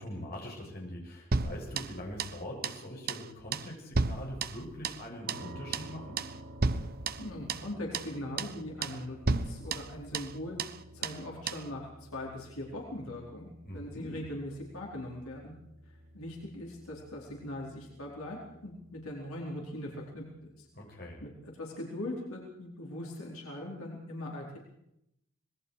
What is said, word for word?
automatisch das Handy. Weißt du, wie lange es dauert, bis solche Kontextsignale wirklich einen Unterschied machen? Kontextsignale wie eine Notiz oder ein Symbol zeigen oft schon nach zwei bis vier Wochen Wirkung, wenn sie regelmäßig wahrgenommen werden. Wichtig ist, dass das Signal sichtbar bleibt und mit der neuen Routine verknüpft ist. Okay. Mit etwas Geduld wird die bewusste Entscheidung dann immer alltäglich.